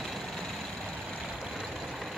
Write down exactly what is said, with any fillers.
(no speech)